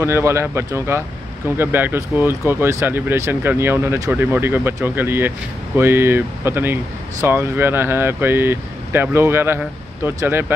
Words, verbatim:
होने वाला है बच्चों का, क्योंकि बैक टू स्कूल को कोई सेलिब्रेशन करनी है उन्होंने छोटी मोटी, कोई बच्चों के लिए कोई पता नहीं सॉन्ग्स वगैरह हैं, कोई टैबलो वगैरह हैं, तो चले